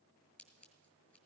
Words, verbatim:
(no speech)